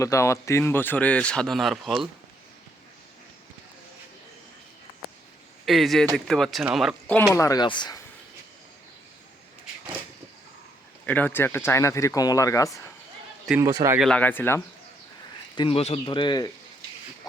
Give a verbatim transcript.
তো আমার তিন বছরের সাধনার ফল। এই যে দেখতে পাচ্ছেন আমার কমলার গাছ, এটা হচ্ছে একটা চায়না থ্রি কমলার গাছ। তিন বছর আগে লাগাইছিলাম, তিন বছর ধরে